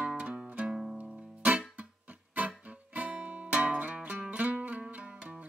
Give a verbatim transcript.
(no speech)